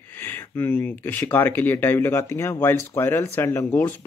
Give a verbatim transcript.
शिकार के लिए डाइव लगाती हैं। Wild squirrels and लंगोर्स